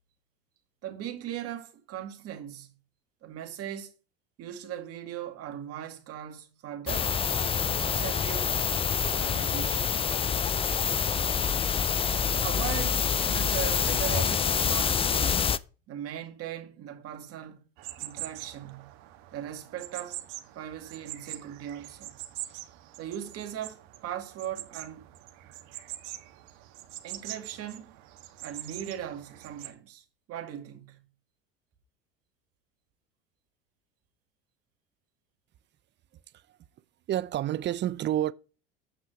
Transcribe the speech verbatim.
The be clear of conscience. The message used the video or voice calls for the sensitive issue. Avoid unnecessary the maintain the personal interaction, the respect of privacy and security also. The use case of password and encryption are needed also sometimes. What do you think? Yeah, communication throughout